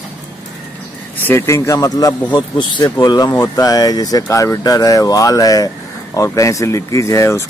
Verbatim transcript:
setting का मतलब बहुत कुछ से प्रॉब्लम होता है, जैसे कार्बोरेटर है, वाल है और कहीं से लीकेज है, उसको